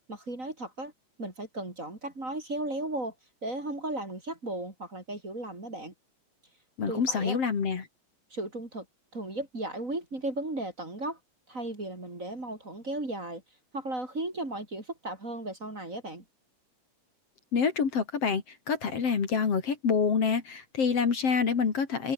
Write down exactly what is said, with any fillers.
Mà khi nói thật á, mình phải cần chọn cách nói khéo léo vô để không có làm người khác buồn hoặc là gây hiểu lầm đó bạn. Mình Tuy cũng sợ vậy á, hiểu lầm nè. sự trung thực thường giúp giải quyết những cái vấn đề tận gốc thay vì là mình để mâu thuẫn kéo dài hoặc là khiến cho mọi chuyện phức tạp hơn về sau này á bạn. Nếu trung thực các bạn có thể làm cho người khác buồn nè, thì làm sao để mình có thể